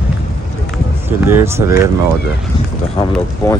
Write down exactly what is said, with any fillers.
कि लेट सवेर ना हो जाए। तो हम लोग पहुंच